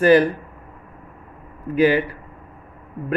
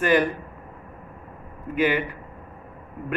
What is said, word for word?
shall get